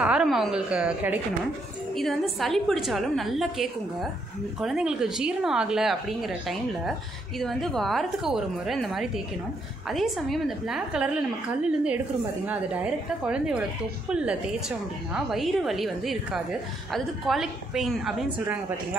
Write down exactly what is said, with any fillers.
காரம் அவங்களுக்கு கிடைக்கணும். இது வந்து சளி பிடிச்சாலும் நல்லா கேட்குங்க. குழந்தைங்களுக்கு ஜீரணம் ஆகலை அப்படிங்கிற டைமில் இது வந்து வாரத்துக்கு ஒரு முறை இந்த மாதிரி தேய்க்கணும். அதே சமயம் இந்த பிளாக் கலரில் நம்ம கல்லுலேருந்து எடுக்கிறோம் பார்த்திங்களா, அது டைரெக்டாக குழந்தையோட தொப்புளில் தேய்ச்சோம் அப்படின்னா வயிறு வலி வந்து இருக்காது. அதாவது காலிக் பெயின் அப்படின்னு சொல்கிறாங்க பார்த்திங்களா.